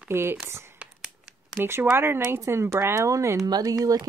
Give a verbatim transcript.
It makes your water nice and brown and muddy looking.